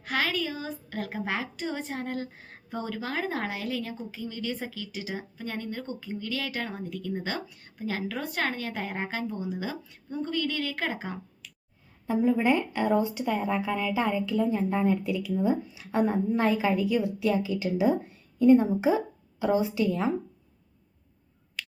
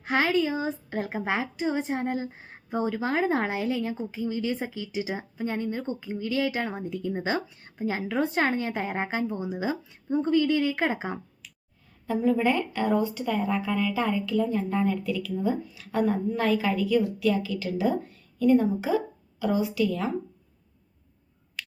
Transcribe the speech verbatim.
Hi dears, welcome back to our channel. അപ്പോൾ ഒരുപാട് നാളായല്ലേ ഞാൻ കുക്കിംഗ് വീഡിയോസൊക്കെ ഇട്ടിട്ട്. അപ്പോൾ ഞാൻ ഇന്നൊരു കുക്കിംഗ് വീഡിയോ ആയിട്ടാണ് വന്നിരിക്കുന്നത്. അപ്പോൾ ഞണ്ട് റോസ്റ്റാണ് ഞാൻ തയ്യാറാക്കാൻ പോകുന്നത്. അപ്പോൾ നമുക്ക് വീഡിയോയിലേക്ക് കിടക്കാം. നമ്മളിവിടെ റോസ്റ്റ് തയ്യാറാക്കാനായിട്ട് അര കിലോ ഞണ്ടാണ് എടുത്തിരിക്കുന്നത്. അത് നന്നായി കഴുകി വൃത്തിയാക്കിയിട്ടുണ്ട്. ഇനി നമുക്ക് റോസ്റ്റ് ചെയ്യാം.